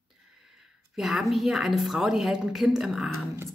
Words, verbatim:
Wir haben hier eine Frau, die hält ein Kind im Arm.